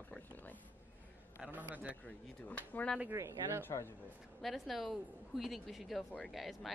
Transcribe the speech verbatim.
unfortunately. I don't know how to decorate. You do it. We're not agreeing. You're I don't, in charge of it. Let us know who you think we should go for, guys. My